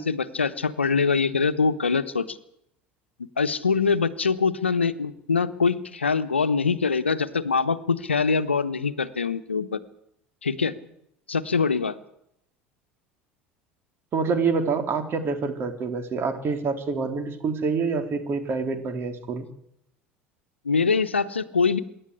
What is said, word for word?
से बच्चा अच्छा पढ़ लेगा ये करेगा, तो वो गलत सोच। स्कूल में बच्चों को उतना नहीं, उतना कोई ख्याल गौर नहीं करेगा जब तक माँ बाप खुद ख्याल या गौर नहीं करते हैं उनके ऊपर। ठीक है, सबसे बड़ी बात। तो मतलब ये बताओ आप क्या प्रेफर करते हो, वैसे आपके हिसाब से गवर्नमेंट स्कूल सही है या फिर कोई प्राइवेट बढ़िया स्कूल? मेरे हिसाब से कोई भी